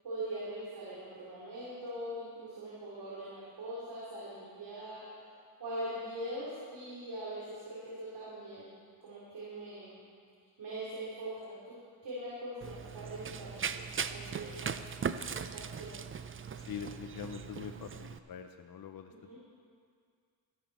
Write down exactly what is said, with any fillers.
Podría revisar en otro momento, incluso me pongo a ordenar cosas, a limpiar o a ver videos y a veces creo que eso también como que me, me desenfoca. ¿Tú qué me aconsejas para evitar ese ese descontrol? Sí, definitivamente es muy fácil distraerse, ¿no? Luego de este Ujú.